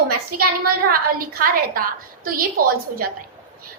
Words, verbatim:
Domestic animal लिखा रहता तो ये फॉल्स हो जाता है।